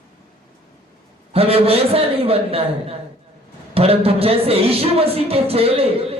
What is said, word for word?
हमें वैसा नहीं बनना है, परंतु जैसे यीशु मसीह के चेले